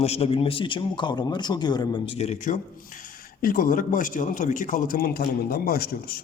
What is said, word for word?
anlaşılabilmesi için bu kavramları çok iyi öğrenmemiz gerekiyor. İlk olarak başlayalım. Tabii ki kalıtımın tanımından başlıyoruz.